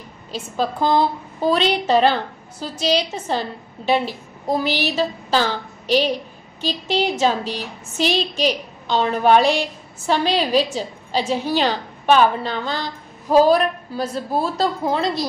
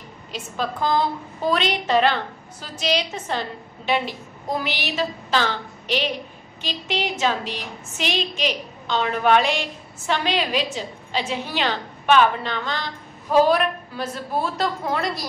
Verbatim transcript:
ਇਸ ਪੱਖੋਂ ਪੂਰੀ ਤਰ੍ਹਾਂ ਸੁਚੇਤ ਸਨ ਡੰਡੀ। ਉਮੀਦ ਤਾਂ ਇਹ ਕੀਤੀ ਜਾਂਦੀ ਸੀ ਕਿ ਆਉਣ ਵਾਲੇ ਸਮੇਂ ਵਿੱਚ ਅਜਿਹੀਆਂ ਭਾਵਨਾਵਾਂ ਹੋਰ ਮਜ਼ਬੂਤ ਹੋਣਗੀਆਂ।